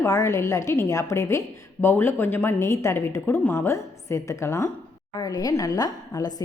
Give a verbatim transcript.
வாழை இல்லாட்டி நீங்கள் அப்படியே பவுலில் கொஞ்சமாக நெய் தடவிட்டு கூட மாவை சேர்த்துக்கலாம். வாழையை நல்லா நல்லா